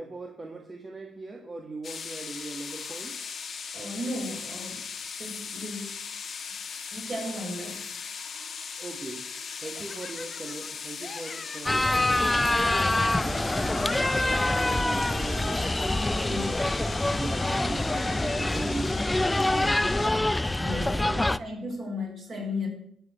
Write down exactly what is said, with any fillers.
our conversation at here, or you want to add any another point? Uh, no, um, you, you can mind. Okay, thank you for your conversation. Thank you for thank you so much, Samir.